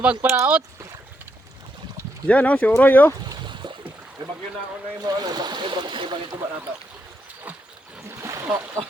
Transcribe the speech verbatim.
Pagpalaot. Yan oh, si Oroy oh. Ibagyan na ako na yung mga ano, ibang ito ba nata? Oh, oh.